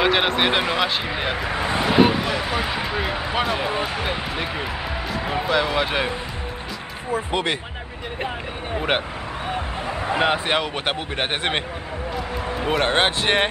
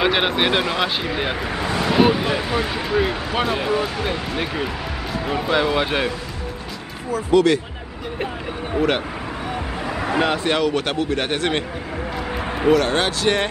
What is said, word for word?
I just say you don't know Hashim there. Out on the country break. One up road today. Liquid. On five hour drive. Four. Booby. Who that? Now see how about a booby that, you see me? Who that? Raj here.